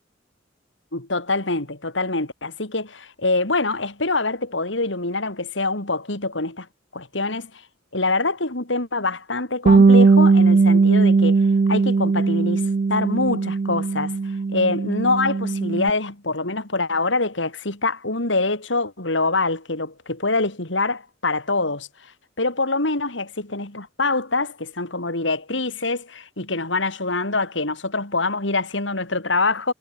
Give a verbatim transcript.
Totalmente, totalmente. Así que, eh, bueno, espero haberte podido iluminar, aunque sea un poquito, con estas cuestiones. La verdad que es un tema bastante complejo en el sentido de que hay que compatibilizar muchas cosas. Eh, no hay posibilidades, por lo menos por ahora, de que exista un derecho global que, lo, que pueda legislar para todos. Pero por lo menos existen estas pautas que son como directrices y que nos van ayudando a que nosotros podamos ir haciendo nuestro trabajo